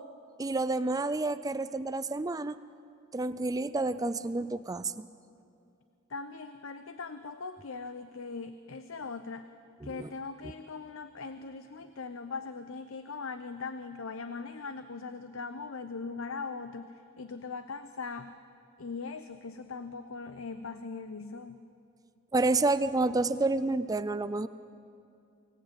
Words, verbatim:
y los demás días que resten de la semana, tranquilita, descansando en tu casa. También, pero es que tampoco quiero de que ese otra, que tengo que ir con una, en turismo interno, pasa que tienes que ir con alguien también que vaya manejando, pues o sea que tú te vas a mover de un lugar a otro y tú te vas a cansar y eso, que eso tampoco eh, pasa en el resort. Por eso es que cuando tú haces turismo interno, a lo mejor